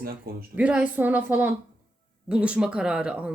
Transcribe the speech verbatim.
konuştuk. Bir ay sonra falan buluşma kararı almış.